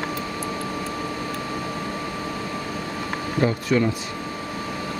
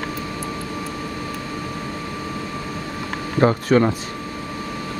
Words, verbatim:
reakționați.